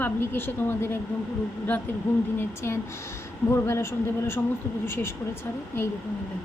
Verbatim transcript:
Public এসে তোমাদের একদম পুরো রাতের ঘুম দিনের চ্যান ভোরবেলা সন্ধ্যেবেলা সমস্ত কিছু শেষ করে ছাড়ে, এইরকমই ব্যাপার।